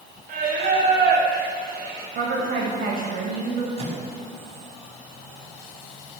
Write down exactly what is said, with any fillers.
Robert Craig Tyson,